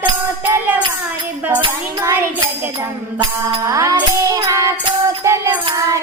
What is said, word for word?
हाथो तलवार भवानी मारी जगदम्बा, ले हाथो तलवार।